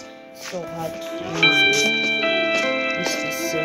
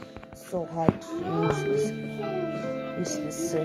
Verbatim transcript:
So hard to use it. It's the same.